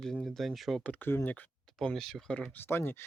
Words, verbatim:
ніде нічого під керівник повністю в хорошому стані.